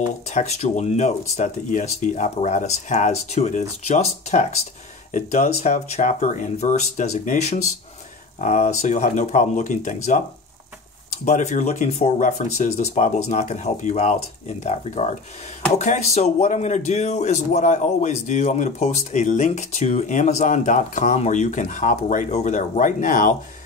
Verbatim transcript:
textual notes that the E S V apparatus has to it. It is just text. It does have chapter and verse designations, uh, so you'll have no problem looking things up. But if you're looking for references, this Bible is not going to help you out in that regard. Okay, so what I'm going to do is what I always do. I'm going to post a link to Amazon dot com where you can hop right over there right now